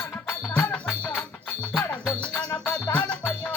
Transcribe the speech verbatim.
பத்தாடு பையன்